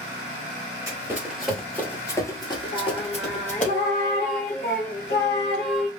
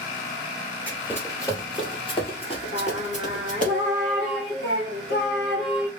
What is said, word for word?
(no speech)